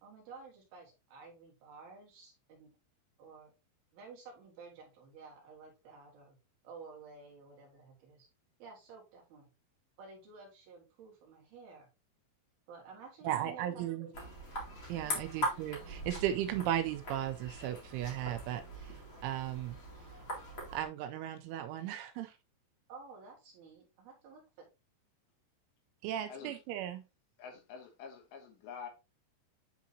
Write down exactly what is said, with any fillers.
Oh, my daughter just buys ivory bars and or maybe something very gentle. Yeah, I like that, or Olay or whatever the heck it is. Yeah, soap definitely. But I do have shampoo for my hair. But I'm actually Yeah, I, I do. Yeah, I do too. It's that you can buy these bars of soap for your hair, but um, I haven't gotten around to that one. Oh, that's neat. I'll have to look for it. Yeah, it's As a big here. as as as a, as a guy